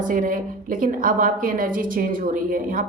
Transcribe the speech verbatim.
से रहे, लेकिन अब आपकी एनर्जी चेंज हो रही है। यहाँ